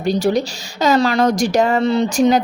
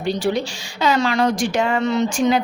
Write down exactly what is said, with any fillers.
அப்படின்னு சொல்லி மனோஜிட்ட சின்ன